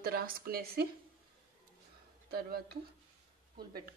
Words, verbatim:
రాసుకునేసి తర్వాత పూలు పెట్టు